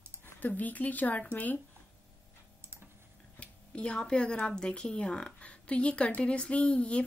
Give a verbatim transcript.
तो weekly chart में यहाँ पे अगर आप देखें यहाँ, तो ये कंटिन्यूसली ये